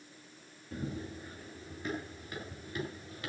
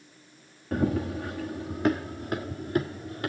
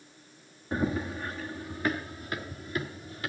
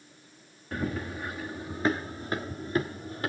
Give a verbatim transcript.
(no speech)